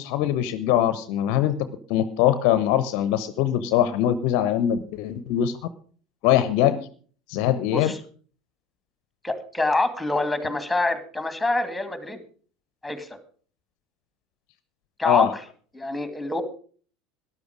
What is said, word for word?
اصحابي اللي بيشجعوا ارسنال، هل انت كنت متوقع ان ارسنال بس ترد بصراحه ان هو يفوز على ريال مدريد ويصعد رايح جاي ذهاب اياب؟ بص، ك- كعقل ولا كمشاعر؟ كمشاعر ريال مدريد هيكسب. اه كعقل يعني اللي هو